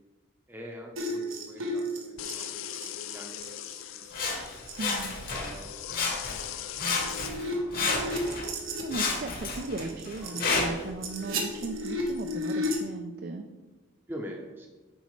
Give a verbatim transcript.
Eh, anche molto fuori classe nel corso degli anni che ho vissuto. No, mi spiace, quindi è recente, cioè non non recentissimo, però recente. Più o meno sì.